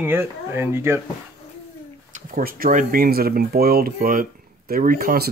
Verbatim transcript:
it, and you get, of course, dried beans that have been boiled, but they reconstitute.